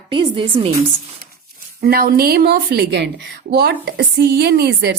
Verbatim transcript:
practice these names. Now, name of ligand. What C N is there?